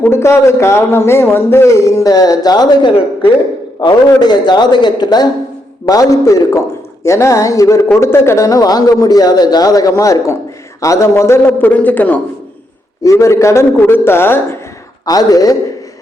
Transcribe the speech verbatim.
கொடுக்காத காரணமே வந்து இந்த ஜாதகருக்கு அவருடைய ஜாதகத்தில் பாதிப்பு இருக்கும். ஏன்னா இவர் கொடுத்த கடனை வாங்க முடியாத ஜாதகமாக இருக்கும். அதை முதல்ல புரிஞ்சுக்கணும். இவர் கடன் கொடுத்தா அது